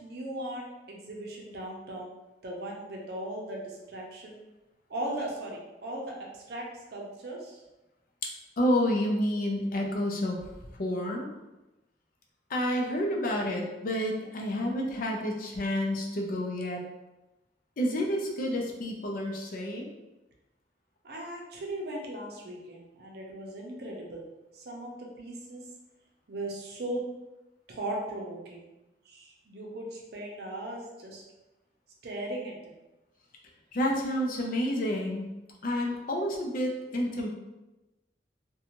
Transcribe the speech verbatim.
new art exhibition downtown, the one with all the distraction, all the sorry, all the abstract sculptures. Oh, you mean Echoes of Form? I heard about it, but I haven't had the chance to go yet. Is it as good as people are saying? I actually went last weekend and it was incredible. Some of the pieces were so thought provoking. You could spend hours just staring at them. That sounds amazing. I'm always a bit intimidated